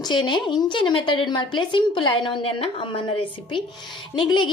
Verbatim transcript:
ಇಂಚೆನೆ ಇಂಚೆನೆ method ಮಲ್ಪಲೆ simple ಆಯ್ನ ಒಂದೆನ್ನ ಅಮ್ಮನ recipe ನಿಗ್ಲಿಗೆ